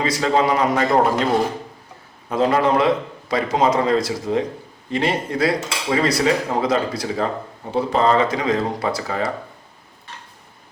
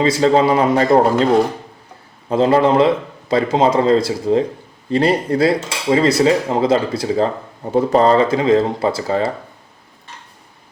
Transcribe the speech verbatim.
വിസിലൊക്കെ വന്നാൽ നന്നായിട്ട് ഉടഞ്ഞു പോകും. അതുകൊണ്ടാണ് നമ്മൾ പരിപ്പ് മാത്രം വേവിച്ചെടുത്തത്. ഇനി ഇത് ഒരു വിസിൽ നമുക്കിത് അടുപ്പിച്ചെടുക്കാം. അപ്പോൾ അത് പാകത്തിന് വേവും പച്ചക്കായ.